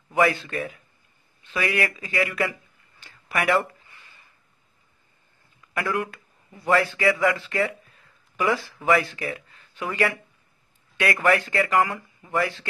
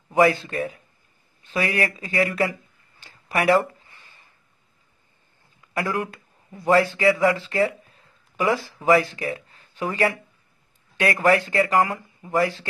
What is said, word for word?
y square. So here, here you can find out under root y square z square plus y square. So we can take y square common, y square